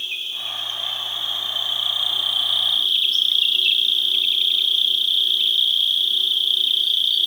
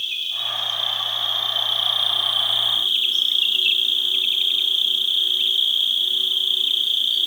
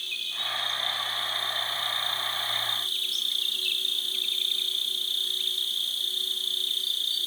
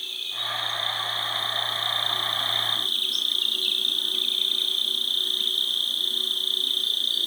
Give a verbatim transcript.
(no speech)